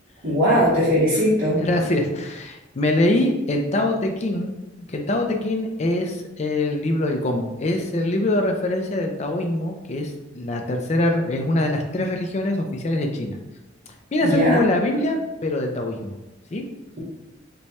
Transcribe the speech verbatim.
Wow, te felicito. Gracias. Me leí el Tao Te Ching, que el Tao Te Ching es el libro de cómo. Es el libro de referencia del taoísmo, que es la tercera, es una de las tres religiones oficiales de China. Viene a ser como la Ya, Biblia, pero de taoísmo, ¿sí?